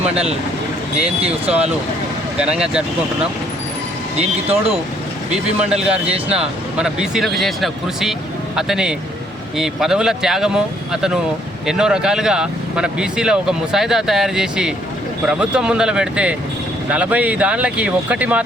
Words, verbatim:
మండల్ జయంతి ఉత్సవాలు ఘనంగా జరుపుకుంటున్నాం. దీనికి తోడు బీపీ మండల్ గారు చేసిన మన బీసీలకు చేసిన కృషి, అతని ఈ పదవుల త్యాగము, అతను ఎన్నో రకాలుగా మన బీసీలో ఒక ముసాయిదా తయారు చేసి ప్రభుత్వం ముందర పెడితే నలభై దాండ్లకి ఒక్కటి మాత్రం